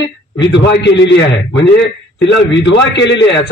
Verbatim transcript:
विधवा केलेली आहे, म्हणजे तिला विधवा केलेली आहे.